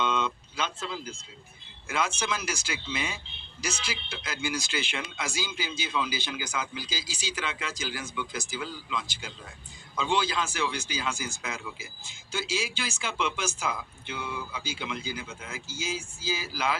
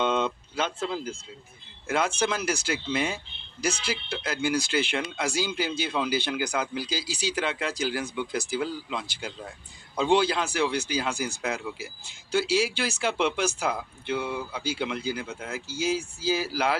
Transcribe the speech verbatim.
Rajsamand district Rajsamand district में district administration Azim Premji foundation के साथ मिलके इसी तरह का चिल्ड्रंस बुक फेस्टिवल लॉन्च कर रहा है और वो यहाँ से ऑब्वियसली यहाँ से इंस्पायर हो गए। तो एक जो इसका पर्पस था जो अभी कमल जी ने बताया कि ये ये लार्ज